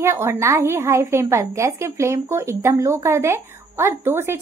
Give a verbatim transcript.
और ना ही high flame पर। गैस के फ्लेम को एकदम लो कर दें और दो से